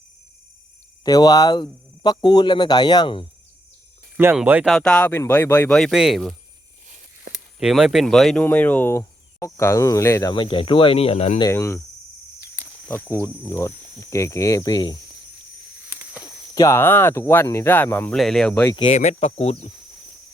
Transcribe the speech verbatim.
แต่ว่าปักกูดแล้วไม่กายยังยังใบเต้าเต้าเป็นใบใบใบเป้ที่ไม่เป็นใบดูไม่รู้ก็เออเลยแต่ไม่ใจช่วยนี่อันนั้นเองปักกูดหยดเก๋เก๋เป้จ้าทุกวันนี่ได้มาเลี้ยวใบเก๋เม็ดปักกูด